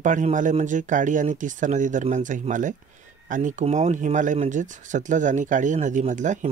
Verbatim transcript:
नेपाळ हिमालय म्हणजे काळी आणि तीस्ता नदी दरम्यानचा हिमालय आणि कुमाऊन हिमालय म्हणजेच सतलज आणि काळी नदीमधला हिमालय।